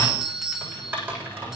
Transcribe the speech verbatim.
(no speech)